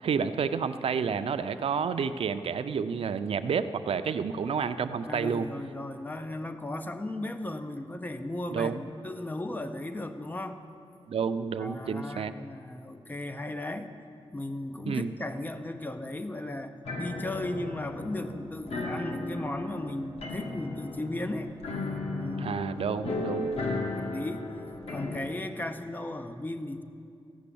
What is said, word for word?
khi bạn thuê cái homestay là nó để có đi kèm cả ví dụ như là nhà bếp hoặc là cái dụng cụ nấu ăn trong À homestay rồi luôn. rồi rồi nó, nó có sẵn bếp rồi, mình có thể mua về mình Đúng, tự nấu ở đấy được đúng không? đúng, À, đúng, chính xác. ok, hay đấy. Mình cũng thích Ừ. trải nghiệm theo kiểu đấy, vậy là đi chơi nhưng mà vẫn được tự ăn những cái món mà mình thích, mình tự chế biến ấy. Ừ, À, đúng, đúng. hợp lý. Còn cái casino ở Vin thì